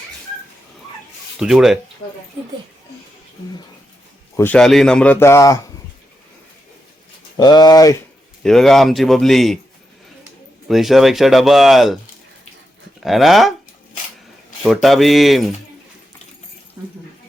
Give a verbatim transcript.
तुझी कुठे आहे? खुशाली, नम्रता, हाय, हे बघा आमची बबली, प्रेशापेक्षा डबल आहे ना. छोटा भीम,